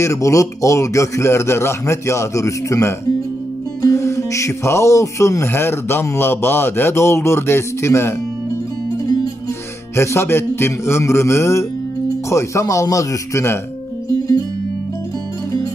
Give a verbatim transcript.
Bir bulut ol göklerde, rahmet yağdır üstüme. Şifa olsun her damla, bade doldur destime. Hesap ettim ömrümü, koysam almaz üstüne.